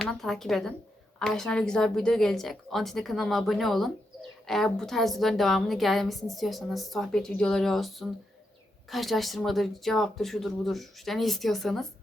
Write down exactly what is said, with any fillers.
Hemen takip edin. Ayşe'yle güzel bir video gelecek. Onun için de kanalıma abone olun. Eğer bu tarz videoların devamını gelmesini istiyorsanız, sohbet videoları olsun, karşılaştırmadır, cevaptır, şudur budur, işte ne istiyorsanız